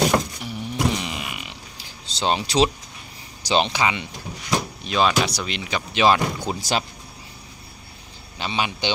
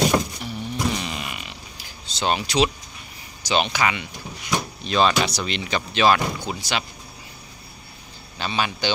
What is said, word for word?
สองชุดสองคันยอดอัศวินกับยอดขุนทรัพย์น้ำมันเติม